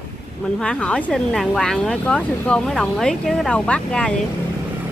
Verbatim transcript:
Mình phải hỏi xin đàng hoàng có sư cô mới đồng ý chứ đâu bắt ra vậy.